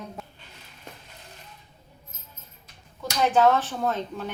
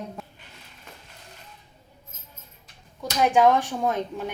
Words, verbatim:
কোথায় যাওয়ার সময় মানে